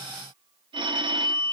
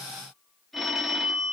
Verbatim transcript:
(no speech)